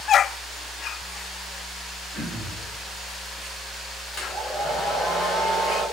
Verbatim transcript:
(no speech)